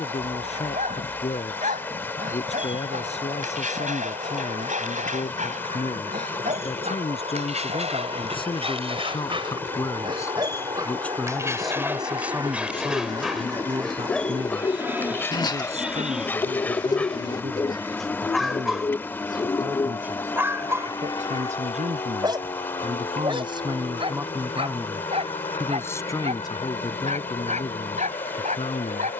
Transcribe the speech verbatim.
During a sharp cut word, which wherever slices asunder time and the broad-backed moors, their tones join together in syllabing the sharp-cut words, which forever slice asunder time and the broad-backed moors. It trembles strong to hear the welcome rhythm of the farmyard, the carpenters, the fox-hunting gentlemen, and the farmer's smell of mutton brandy. It is strong to hold the dog in the rhythm, the ploughman,